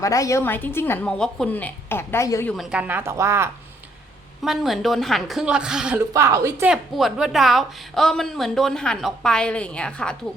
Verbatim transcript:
ว่าได้เยอะไหมจริงๆนันมองว่าคุณเนี่ยแอบได้เยอะอยู่เหมือนกันนะแต่ว่ามันเหมือนโดนหั่นครึ่งราคาหรือเปล่าอุ้ยเจ็บปวดรวดร้าวเออมันเหมือนโดนหั่นออกไปอะไรอย่างเงี้ยค่ะถูก